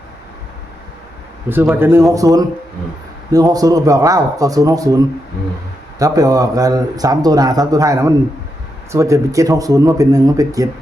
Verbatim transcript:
รู้สึกว่าจะหนึ่งหกศูนย์หนึ่งหกศูนย์ก็บอกเล่าก็ศูนย์หกศูนย์แล้วไปออกกันสามตัวหน้าสามตัวท้ายนะมันสมมติจะเป็นเจ็ดหกศูนย์มันเป็นหนึ่งมันเป็นเจ็ด